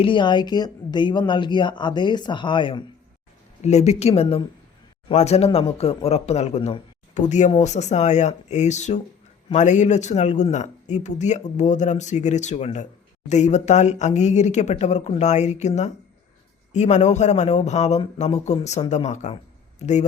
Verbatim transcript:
ഏലിയായ്ക്ക് ദൈവം നൽകിയ അതേ സഹായം ലഭിക്കുമെന്നും വചനം നമുക്ക് ഉറപ്പ് നൽകുന്നു. പുതിയ മോസസായ യേശു മലയിൽ വെച്ച് നൽകുന്ന ഈ പുതിയ ഉദ്ബോധനം സ്വീകരിച്ചുകൊണ്ട് ദൈവത്താൽ അംഗീകരിക്കപ്പെട്ടവർക്കുണ്ടായിരിക്കുന്ന ഈ മനോഹര മനോഭാവം നമുക്കും സ്വന്തമാക്കാം. ദൈവ